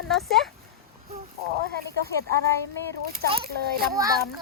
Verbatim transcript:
เนาะเสียโอ้แฮนี่ก็เห็ดอะไรไม่รู้จักเลยดำๆ